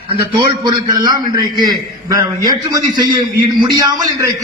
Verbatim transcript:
அந்த தோல் பொருட்கள் எல்லாம் இன்றைக்கு ஏற்றுமதி செய்ய முடியாமல் இன்றைக்கு